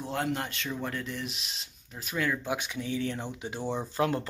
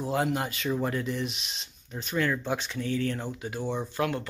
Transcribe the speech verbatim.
Well, I'm not sure what it is. They're three hundred bucks Canadian out the door from a